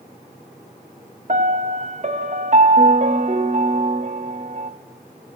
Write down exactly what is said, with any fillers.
(no speech)